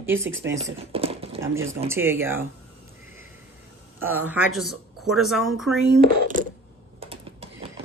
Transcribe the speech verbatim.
It's expensive. I'm just gonna tell y'all. Uh, hydrocortisone cream.